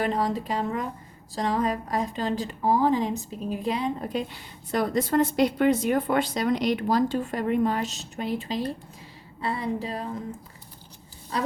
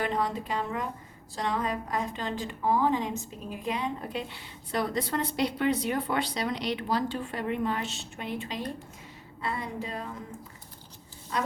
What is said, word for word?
turn on the camera. So now I have, I have turned it on and I'm speaking again. Okay, so this one is paper zero four seven eight one two February March twenty twenty, and um,